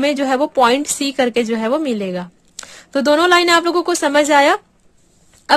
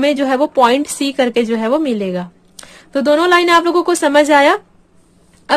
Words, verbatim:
में जो है वो पॉइंट सी करके जो है वो मिलेगा। तो दोनों लाइन आप लोगों को समझ आया।